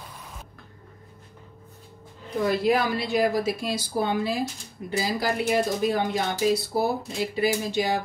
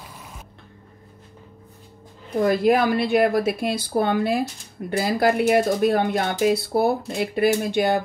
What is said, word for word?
तो ये हमने जो है वो देखें इसको हमने ड्रेन कर लिया है। तो अभी हम यहाँ पे इसको एक ट्रे में जो है